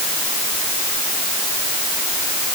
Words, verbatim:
(no speech)